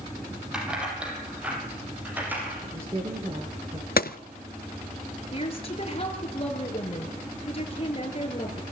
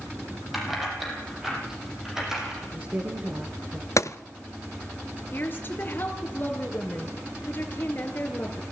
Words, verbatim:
Getting dark. Here's to the health of lovely women, who became men their lovers.